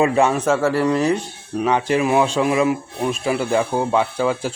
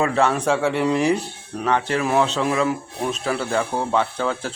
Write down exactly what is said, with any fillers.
dance একাডেমির নাচের মহাসংগ্রাম অনুষ্ঠানটা দেখো, বাচ্চা বাচ্চা